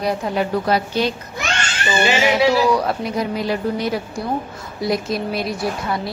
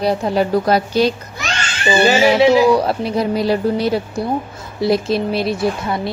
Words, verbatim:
गया था लड्डू का केक। तो मैं तो अपने घर में लड्डू नहीं रखती हूँ, लेकिन मेरी जेठानी